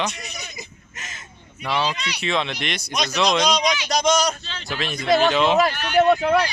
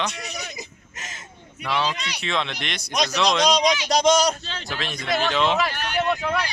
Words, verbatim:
Now Q Q on the disc is a zone. So Ben is in the middle.